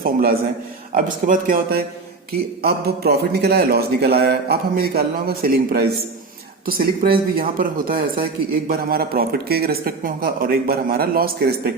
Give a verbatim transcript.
Formulas हैं। अब इसके बाद क्या होता है कि अब प्रॉफिट निकल आया, लॉस निकल आया, अब हमें निकालना होगा सेलिंग प्राइस। तो सेलिंग प्राइस भी यहाँ पर होता है ऐसा है कि एक बार हमारा प्रॉफिट के रेस्पेक्ट में होगा और एक बार हमारा लॉस के रेस्पेक्ट